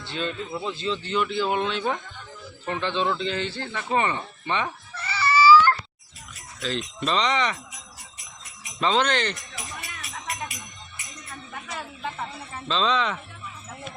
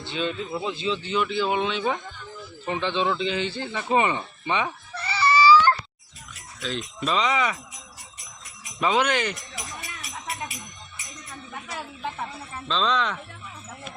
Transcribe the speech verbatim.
ଝିଅ ଏଠି ମୋ ଝିଅ ଦିହ ଟିକେ ଭଲ ନାହିଁ ବା ଥଣ୍ଡା ଜ୍ୱର ଟିକେ ହେଇଛି ନା କ'ଣ ମା ଏଇ ବାବା ବାବୁରେ ବାବା